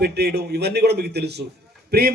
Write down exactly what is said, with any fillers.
పెట్టేయడం ఇవన్నీ కూడా మీకు తెలుసు.